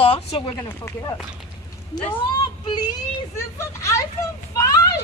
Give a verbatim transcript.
So we're gonna fuck it up. No, please. It's an iPhone five.